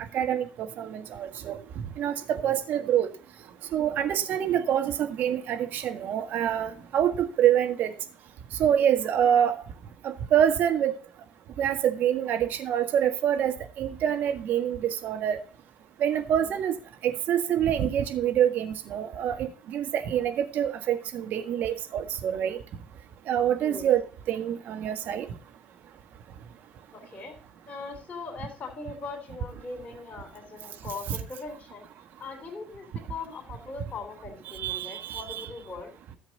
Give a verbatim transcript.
academic performance also, and also the personal growth. So understanding the causes of game addiction, no, uh, how to prevent it. So yes, uh, a person with who has a gaming addiction also referred as the internet gaming disorder. When a person is excessively engaged in video games, no, uh, it gives the negative effects on daily lives also, right? Uh, what is your thing on your side? Okay. Uh, so, as talking about you know gaming uh, as a cause of prevention, uh, gaming has become a popular form of entertainment, right, all over the world.